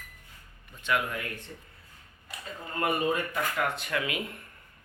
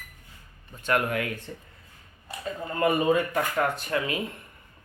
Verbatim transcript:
চালু হয়ে গেছে। এখন আমার লোডের তারটা আছে আমি